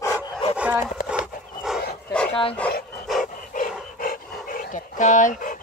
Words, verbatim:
Kẹp cơi, kẹp cơi, kẹp cơi.